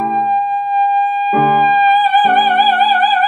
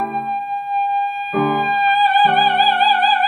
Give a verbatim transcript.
(no speech)